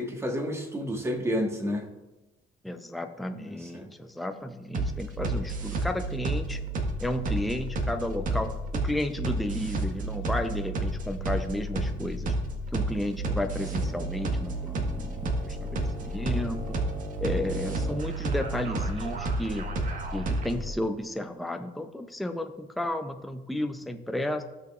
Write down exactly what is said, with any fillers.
Tem que fazer um estudo sempre antes, né? Exatamente, exatamente. Tem que fazer um estudo. Cada cliente é um cliente, cada local. O cliente do delivery não vai, de repente, comprar as mesmas coisas que um cliente que vai presencialmente no estabelecimento. É, são muitos detalhezinhos que, que tem que ser observado. Então, estou observando com calma, tranquilo, sem pressa.